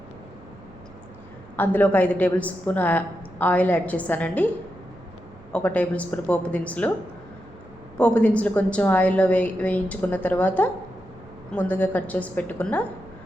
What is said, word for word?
అందులో ఒక ఐదు టేబుల్ స్పూన్ ఆయిల్ యాడ్ చేశానండి. ఒక టేబుల్ స్పూన్ పోపు దినుసులు పోపు దినుసులు కొంచెం ఆయిల్లో వే వేయించుకున్న తర్వాత ముందుగా కట్ చేసి పెట్టుకున్న